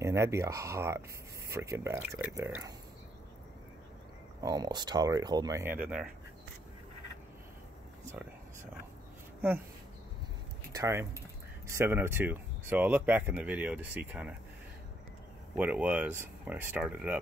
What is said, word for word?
And that'd be a hot freaking bath right there. Almost tolerate holding my hand in there. Sorry. So, huh. Time seven oh two. So I'll look back in the video to see kind of what it was when I started it up.